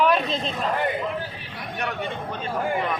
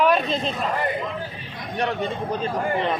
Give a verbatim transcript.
cover చేసేసా